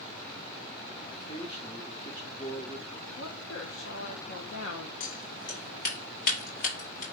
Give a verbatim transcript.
Traditionally, the kitchen door would. What first? I'll let it go down.